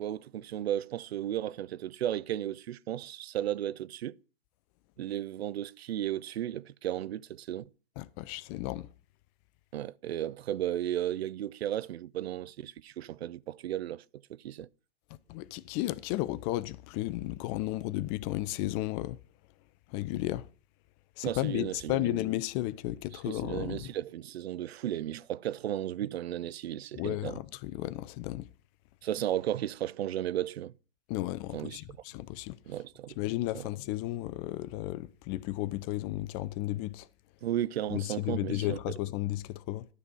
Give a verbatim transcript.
Ouais, autocompétition, bah, je pense, euh, oui, Rafinha peut-être au-dessus. Harry Kane est au-dessus, je pense. Salah doit être au-dessus. Lewandowski est au-dessus. Il y a plus de quarante buts cette saison. Ah, vache, c'est énorme. Ouais. Et après, bah, il y a, il y a Guillaume Queiroz, mais il joue pas dans. C'est celui qui joue au championnat du Portugal, là. Je sais pas, tu vois qui c'est. Ouais, qui, qui, est- qui a le record du plus grand nombre de buts en une saison euh, régulière? C'est Ah, pas, c'est Me- Lionel, c'est c'est pas Lionel Messi avec euh, c'est- c'est Lionel quatre-vingts. Messi, il a fait une saison de fou. Il a mis, je crois, quatre-vingt-onze buts en une année civile. C'est Ouais, énorme. un truc, ouais, non, c'est dingue. Ça, c'est un record qui sera, je pense, jamais battu, hein. Mais ouais, non, Dans impossible, l'histoire. c'est impossible. Ouais, c'était T'imagines la fin de saison, euh, là, les plus gros buteurs, ils ont une quarantaine de buts. Oui, Messi devait quarante-cinquante, déjà Messi, en être à fait. soixante-dix quatre-vingts.